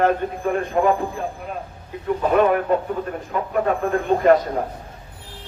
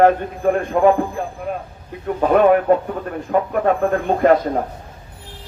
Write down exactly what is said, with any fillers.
রাজনৈতিক দলের সভাপতি আপনারা একটু ভালোভাবে বক্তব্য দেবেন, সব কথা আপনাদের মুখে আসে না।